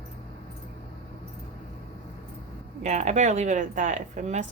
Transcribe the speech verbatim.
Yeah, I better leave it at that. If I mess